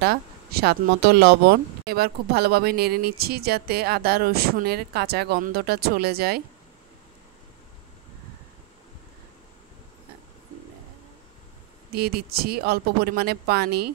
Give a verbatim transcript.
বাটা, স্বাদমতো লবণ। এবার খুব ভালোভাবে নেড়ে নিচ্ছি যাতে আদা রসুনের কাঁচা গন্ধটা চলে যায়। দিয়ে দিচ্ছি অল্প পরিমাণে পানি।